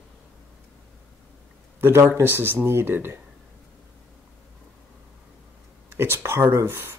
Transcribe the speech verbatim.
The darkness is needed. It's part of